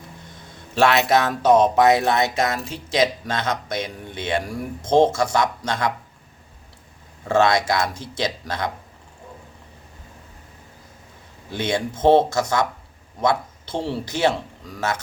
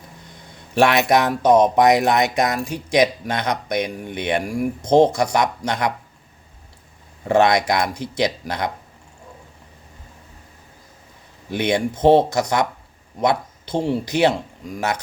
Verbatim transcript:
รายการต่อไปรายการที่เจ็ดนะครับเป็นเหรียญโภคทรัพย์นะครับรายการที่เจ็ดนะครับเหรียญโภคทรัพย์วัดทุ่งเที่ยงนะครับ